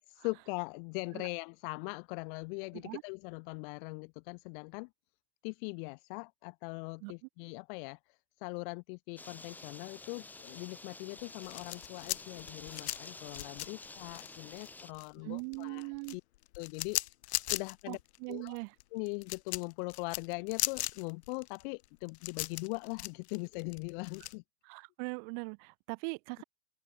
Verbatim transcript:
Suka genre yang sama kurang lebih ya, jadi Heeh. kita bisa nonton bareng gitu kan. Sedangkan TV biasa atau TV Mhm. apa ya, saluran TV konvensional itu dinikmatinya tuh sama orang tua aja di rumah kan, kalau nggak berita, sinetron, bola, Mmm. gitu. Jadi udah pada kenal Oke. nih gitu, ngumpul keluarganya tuh ngumpul tapi dib dibagi dua lah gitu bisa dibilang. Bener bener. Tapi Kakak